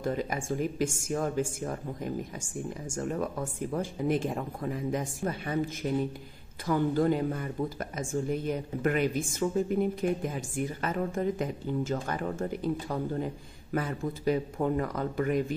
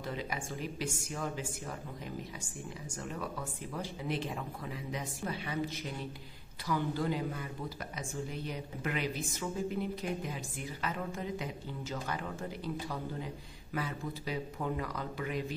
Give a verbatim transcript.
داره. عضله بسیار بسیار مهمی هست این عضله و آسیباش نگران کننده است. و همچنین تاندون مربوط به عضله برویس رو ببینیم که در زیر قرار داره، در اینجا قرار داره. این تاندون مربوط به پورنال برویس